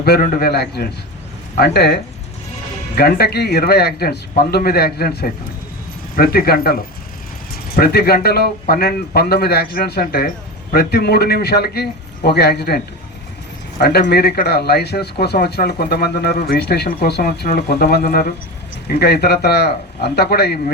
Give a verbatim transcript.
ముప్పై రెండు వేల యాక్సిడెంట్స్ అంటే గంటకి ఇరవై యాక్సిడెంట్స్, పంతొమ్మిది యాక్సిడెంట్స్ అవుతుంది ప్రతి గంటలో. ప్రతి గంటలో పన్నెండు పంతొమ్మిది యాక్సిడెంట్స్ అంటే ప్రతి మూడు నిమిషాలకి ఒక యాక్సిడెంట్. అంటే మీరు ఇక్కడ లైసెన్స్ కోసం వచ్చిన వాళ్ళు కొంతమంది ఉన్నారు, రిజిస్ట్రేషన్ కోసం వచ్చిన వాళ్ళు కొంతమంది ఉన్నారు, ఇంకా ఇతరత్ర అంతా కూడా